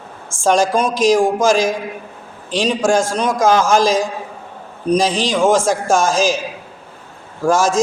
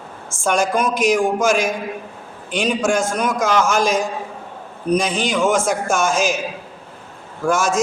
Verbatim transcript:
सड़कों के ऊपर इन प्रश्नों का हल नहीं हो सकता है। राजेश